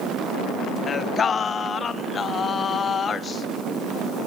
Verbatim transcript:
Of God on Lars.